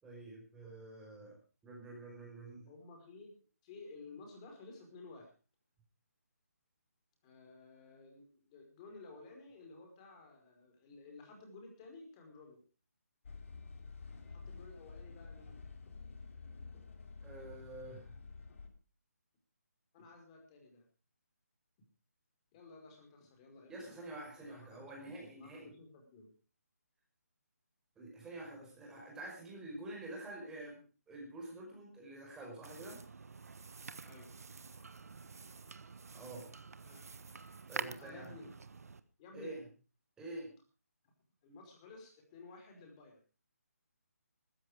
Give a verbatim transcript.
طيب آه، هما في في الماتش ده خلص اتنين واحد. آه، الجون الاولاني اللي هو بتاع آه، اللي حط الجون الثاني كان رونو. حط الجون الاولاني بقى مين؟ آه، انا عايز بقى التاني ده. يلا يلا عشان تخسر يلا. يا اسطى ثانية واحدة ثانية واحدة، هو النهائي النهائي ثانية واحدة بس. انت عايز تجيب الجون اللي دخل آه، البروسيا دورتموند اللي دخله صح كده؟ ايوه. اه طيب ثانية يا ابني يا ابني ايه ايه الماتش خلص اتنين واحد للبايرن.